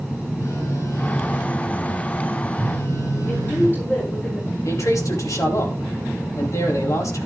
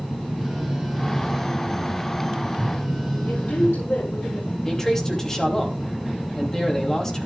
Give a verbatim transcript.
They traced her to Chalon, and there they lost her.